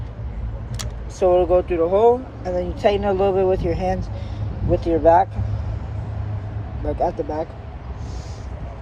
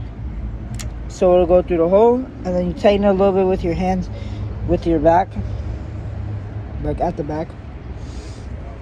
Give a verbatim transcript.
So it'll go through the hole, and then you tighten it a little bit with your hands, with your back, like at the back.